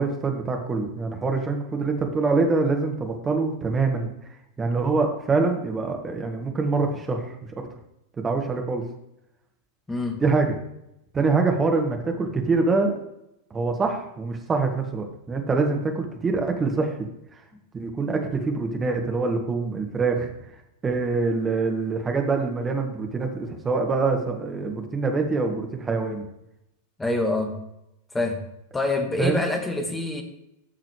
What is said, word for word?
ستايل بتاعك كله. يعني حوار الجانك فود اللي انت بتقول عليه ده لازم تبطله تماما. يعني لو هو فعلا يبقى يعني ممكن مرة في الشهر مش اكتر، تتعوش عليه خالص. امم دي حاجة. تاني حاجة حوار انك تاكل كتير ده، هو صح ومش صح في نفس الوقت. لان انت لازم تاكل كتير اكل صحي، يكون اكل فيه بروتينات اللي هو اللحوم، الفراخ، ال- الحاجات بقى اللي مليانه بروتينات، سواء بقى س- بروتين نباتي او بروتين حيواني. ايوه اه فاهم. طيب ايه بقى فاهم. الاكل اللي فيه